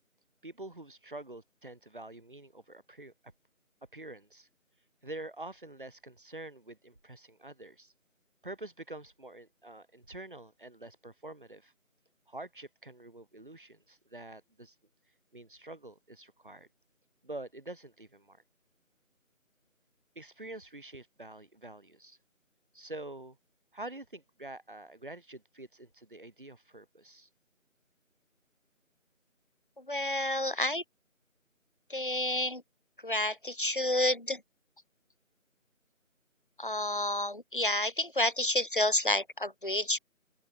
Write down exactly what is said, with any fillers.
People who've struggled tend to value meaning over appear- ap- appearance. They're often less concerned with impressing others. Purpose becomes more in- uh, internal and less performative. Hardship can remove illusions. That doesn't mean struggle is required, but it doesn't leave a mark. Experience reshapes val- values. So, how do you think gra- uh, gratitude fits into the idea of purpose? Well, I think gratitude, um, yeah, I think gratitude feels like a bridge